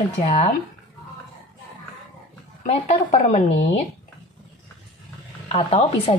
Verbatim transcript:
jam, meter per menit, atau bisa